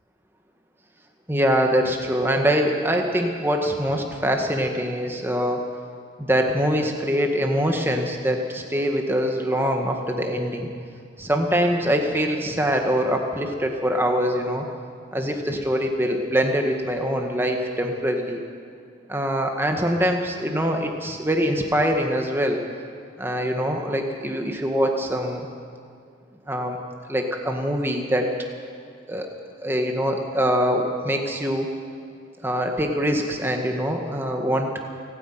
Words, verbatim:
Yeah, that's true. And I, I think what's most fascinating is uh, that movies create emotions that stay with us long after the ending. Sometimes I feel sad or uplifted for hours, you know, as if the story bel- blended with my own life temporarily. Uh, and sometimes, you know, it's very inspiring as well. Uh, you know, like if you, if you watch some um, like a movie that uh, uh, you know uh, makes you uh, take risks and you know uh, want